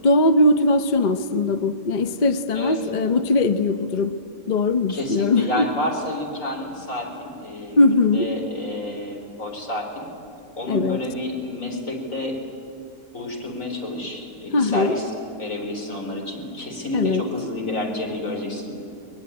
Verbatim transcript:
Doğal bir motivasyon aslında bu. Yani ister istemez Evet. e, motive ediyor bu durum. Doğru mu düşünüyorum? Kesinlikle. Yani varsayalım ki kendi saatin, eee, Hı hı. günde, eee, boş saatin. Onu Evet. böyle bir meslekte buluşturmaya çalış. Bir Hı hı. servis verebilirsin onlar için. Kesinlikle çok Evet. hızlı ilerleyeceğini göreceksin.